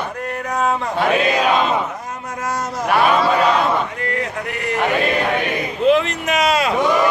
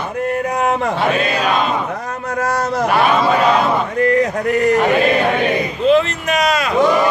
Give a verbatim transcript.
Hare Ram Hare Ram Ram Ram Ram Ram Hare Hare Hare Hare Govinda.